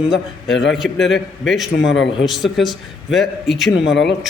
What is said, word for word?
Rakipleri beş numaralı Hırslı Kız ve iki numaralı